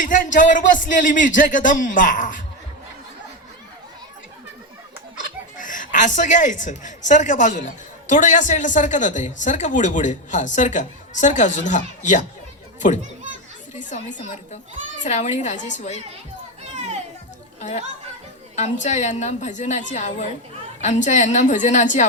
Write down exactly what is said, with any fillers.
त्यांच्यावर बसलेली मी जगदंबा असं घ्यायचं. सारखं बाजूला थोडं या साईडला सारखं ना ताई, सारखं पुढे पुढे हा सारखा सारखा अजून हा या पुढे. श्री स्वामी समर्थ. श्रावणी राजेश वै. आमच्या यांना भजनाची आवड आमच्या यांना भजनाची